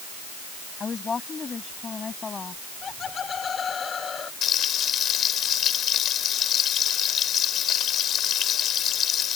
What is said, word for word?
I was walking the ridgepole and I fell off.